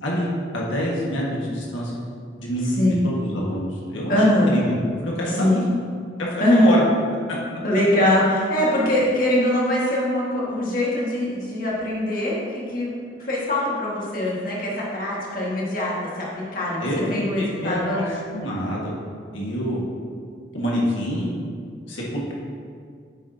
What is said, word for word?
Ali, a dez metros de distância de mim, de Sim. todos os alunos. Eu achei Aham. incrível, eu falei: "Eu quero ficar aqui, Sim. quero ficar aqui Aham. agora". Legal. É, porque querendo ou não vai ser uma co um jeito de de aprender que que fez falta pra você antes, né, que é essa prática imediata, se aplicar, você Eu vendo o fiquei resultado ali. apaixonado. E o o manequim, você cutu